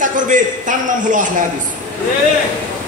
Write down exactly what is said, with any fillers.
করবে তার নাম হলো আহলে হাদিস।